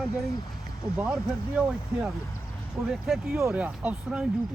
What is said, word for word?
ਜਿਹੜੀ ਉਹ ਬਾਹਰ ਫਿਰਦੀ ਆ ਉਹ ਇੱਥੇ ਆਵੇ, ਉਹ ਵੇਖੇ ਕੀ ਹੋ ਰਿਹਾ। ਅਫਸਰਾਂ ਦੀ ਡਿਊਟੀ